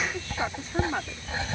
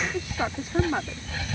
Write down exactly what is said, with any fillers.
This shark is her mother.